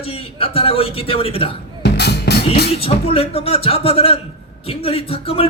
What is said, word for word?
나타나고 있기 때문입니다. 이미 촛불 행동가 좌파들은 김건희 특검을